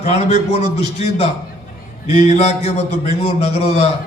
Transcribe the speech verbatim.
ಕಾಣಬೇಕು ಅನ್ನೋ ದೃಷ್ಟಿಯಿಂದ ಈ ಇಲಾಖೆ ಮತ್ತು ಬೆಂಗಳೂರು ನಗರದ